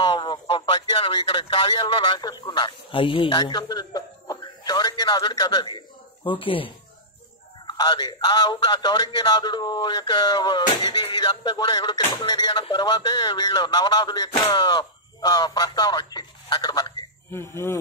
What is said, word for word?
పద్యాలు ఇక్కడ కావ్యాల్లో రాసేసుకున్నారు. చౌరంగినాథుడి కథ అది. ఓకే, అది ఆ ఇప్పుడు ఆ చౌరంగినాథుడు యొక్క ఇది ఇదంతా కూడా ఇప్పుడు కృష్ణ నిర్యాణం తర్వాతే వీళ్ళు నవనాథుల యొక్క ప్రస్తావన వచ్చింది అక్కడ మనకి.